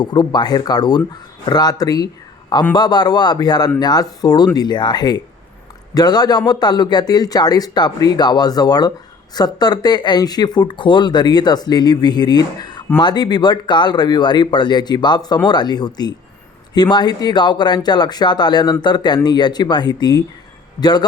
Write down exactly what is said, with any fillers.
सुखरूप बाहेर काढून रात्री अंबाबारवा अभयारण्यात सोडून दिले आहे। जळगाव जामोद तालुक्यातील चाळीस टापरी गावाजवळ सत्तर ते ऐंशी फूट खोल दरीत असलेली विहिरीत मादी बिबट काल रविवारी पडल्याची बाब समोर आली होती। ही माहिती गावकऱ्यांच्या लक्षात आल्यानंतर त्यांनी याची माहिती जळगाव